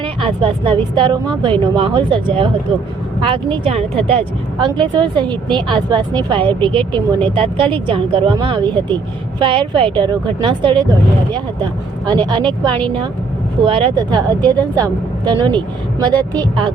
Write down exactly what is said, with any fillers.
આસપાસના વિસ્તારોમાં ભયનો માહોલ સર્જાયો હતો। આગની જાણ થતાં જ અંકલેશ્વર સહિતની આસપાસની ફાયર બ્રિગેડ ટીમોને તાત્કાલિક જાણ કરવામાં આવી હતી। ફાયર ફાઇટરો ઘટના સ્થળે દોડી આવ્યા હતા અને અનેક પાણીના ફુવારા તથા અદ્યતન સાધનોની મદદથી આગ